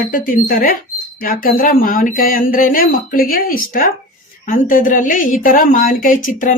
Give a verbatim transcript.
But ತಿಂತಾರೆ, ಯಾಕಂದ್ರೆ ಮಾವಿನಕಾಯಿ ಅಂದ್ರೇನೆ ಮಕ್ಕಳಿಗೆ ಇಷ್ಟ. ಅಂಥದ್ರಲ್ಲಿ ಈ ತರ ಮಾವಿನಕಾಯಿ ಚಿತ್ರಾನ್ನ